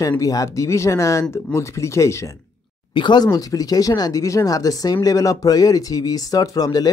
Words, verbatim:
we have division and multiplication. Because multiplication and division have the same level of priority, we start from the left